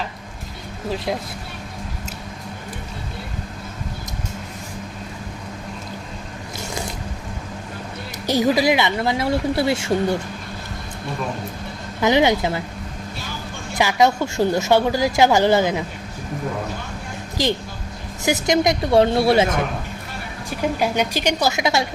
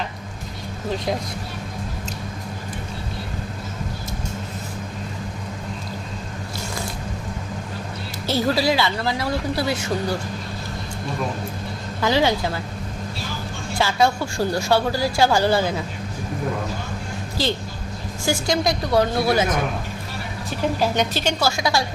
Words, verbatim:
বসে আছি। এই হোটেলের রান্না বান্নাগুলো কিন্তু বেশ সুন্দর, ভালো লাগছে আমার। চাটাও খুব সুন্দর, সব হোটেলের চা ভালো লাগে না। কি সিস্টেমটা একটু গন্ডগোল আছে। চিকেনটা না, চিকেন কষাটা কালকে